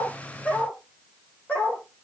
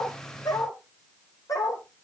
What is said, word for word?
(no speech)